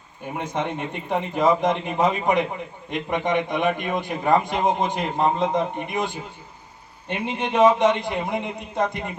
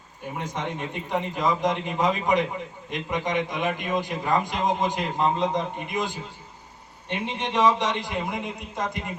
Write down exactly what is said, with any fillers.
એમણે સારી નૈતિકતાની જવાબદારી નિભાવવી પડે. એ જ પ્રકારે તલાટીઓ છે, ગ્રામ સેવકો છે, મામલતદાર, ટીડીઓ છે, એમની જે જવાબદારી છે એમણે નૈતિકતાથી